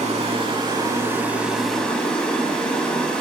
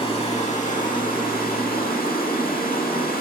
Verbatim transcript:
(no speech)